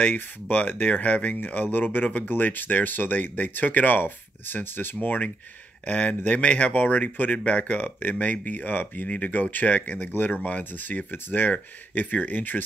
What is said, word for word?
safe, but they're having a little bit of a glitch there, so they they took it off since this morning, and they may have already put it back up. It may be up. You need to go check in the glitter mines and see if it's there if you're interested.